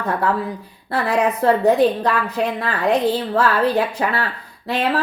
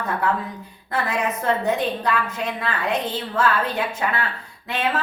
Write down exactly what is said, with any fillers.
നരസ്വർഗതിം കാക്ഷേന്നാരകീം വാ വിചക്ഷണ നേമ